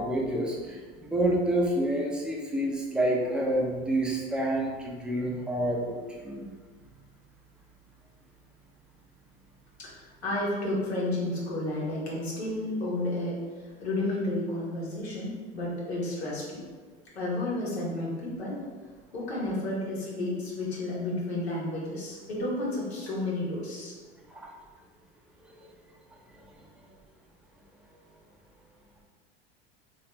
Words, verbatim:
languages, but the fluency feels like a distant dream. How about you? I took French in school and I can still hold a rudimentary conversation, but it's rusty. I've always admired people who can effortlessly switch la- between languages. It opens up so many doors.